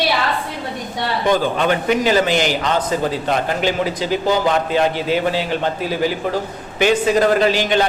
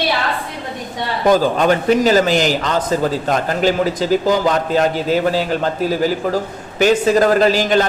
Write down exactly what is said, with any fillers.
போதும், அவன் பின் நிலைமையை ஆசீர்வதித்தார். கண்களை மூடி ஜெபிப்போம். வார்த்தையாகிய தேவனே எங்கள் மத்தியில் வெளிப்படும். பேசுகிறவர்கள் நீங்கள்